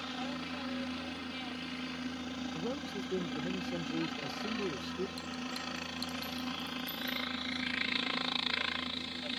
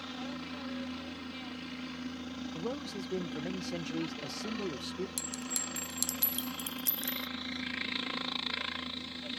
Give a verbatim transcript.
The rose has been for many centuries a symbol of spirit.